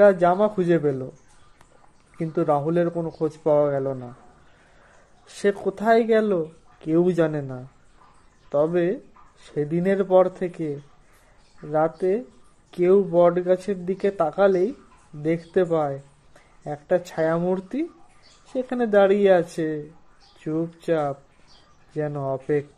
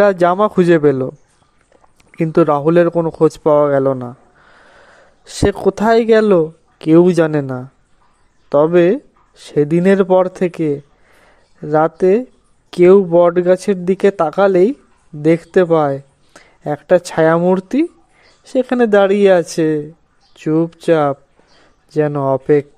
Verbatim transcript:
জামা খুঁজে পেল, কিন্তু রাহুলের কোনো খোঁজ পাওয়া গেল না। সে কোথায় গেল কেউ জানে না। তবে সেদিনের পর থেকে রাতে কেউ বট গাছের দিকে তাকালেই দেখতে পায় একটা ছায়ামূর্তি সেখানে দাঁড়িয়ে আছে, চুপচাপ, যেন অপেক্ষা।